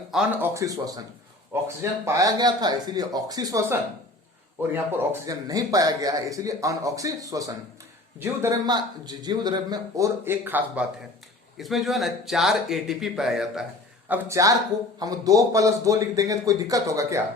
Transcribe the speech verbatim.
अनऑक्सी श्वसन, ऑक्सीजन पाया गया था इसलिए ऑक्सी श्वसन, और यहाँ पर ऑक्सीजन नहीं पाया गया है इसलिए अनऑक्सी श्वसन। जीवद्रव्य में जीवद्रव्य में और एक खास बात है, इसमें जो है ना चार एटीपी पाया जाता है। अब चार को हम दो प्लस दो लिख देंगे तो कोई दिक्कत होगा क्या?